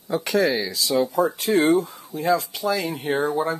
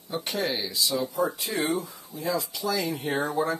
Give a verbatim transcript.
Okay, so part two, we have playing here. What I'm